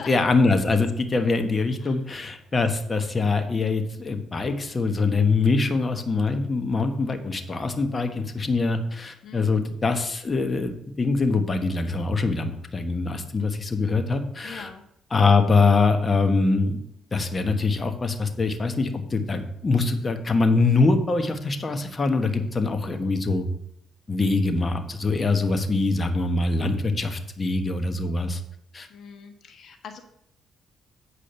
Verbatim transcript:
Eher anders. Also, es geht ja mehr in die Richtung, dass dass ja eher jetzt, äh, Bikes so so 'ne Mischung aus Mountain Mountainbike und Straßenbike inzwischen ja, Mhm. also das, äh, Ding sind, wobei die langsam auch schon wieder am absteigenden Ast sind, was ich so gehört habe. Ja. Aber, ähm, das wäre natürlich auch was, was der ich weiß nicht, ob du da musst du da kann man nur bei euch auf der Straße fahren oder gibt's dann auch irgendwie so Wege mal, so eher so was wie, sagen wir mal, Landwirtschaftswege oder so was? Hm, also